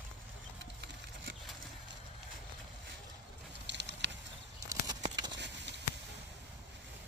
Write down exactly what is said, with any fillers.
(no speech)